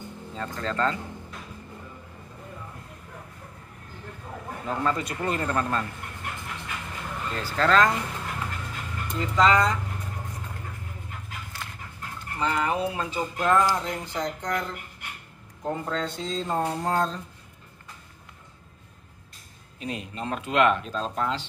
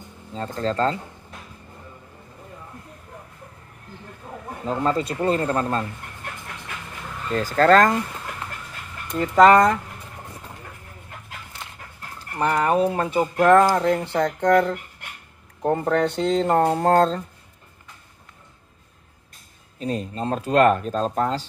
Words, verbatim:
Ini kelihatan. Norma tujuh puluh ini teman-teman. Oke, sekarang kita mau mencoba ring shaker kompresi nomor ini, nomor dua. Kita lepas.